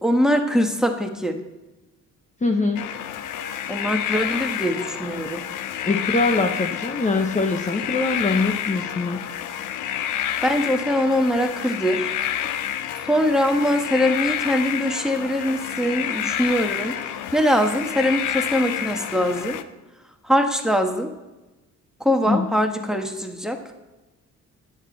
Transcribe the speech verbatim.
Onlar kırsa peki? Hı hı. Onlar kırabilir diye düşünüyorum. E, kırarlar tabii canım. Yani söylesen kırarlar. Ne kırmasınlar? Bence o sen onu onlara kırdır. Sonra ama seramiği kendin döşeyebilir misin? Düşünüyorum. Ne lazım? Seramik kesme makinesi lazım. Harç lazım. Hı. Kova, harcı karıştıracak.